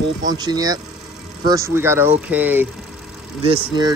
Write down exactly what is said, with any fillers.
pull function yet. First, we got to okay this near